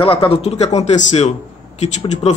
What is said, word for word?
relatado tudo o que aconteceu, que tipo de